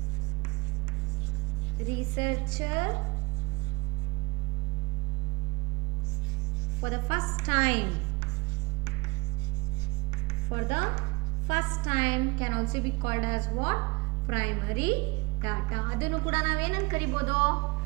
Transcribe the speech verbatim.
researcher for the first time. For the first time can also be called as what? Primary data. ಅದನ್ನು ಕೂಡ ನಾವೇನಂತ ಕರಿಬಹುದು?